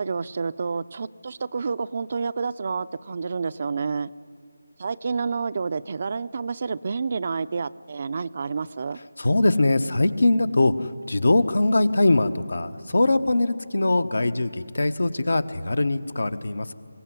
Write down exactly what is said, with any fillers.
作業してるとちょっとした工夫が本当に役立つなって感じるんですよね。最近の農業で手軽に試せる便利なアイディアって何かあります？そうですね。最近だと自動灌漑タイマーとかソーラーパネル付きの害獣撃退装置が手軽に使われています。